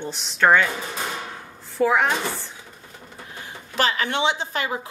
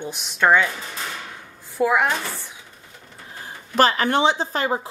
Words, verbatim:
will stir it for us. But I'm going to let the fiber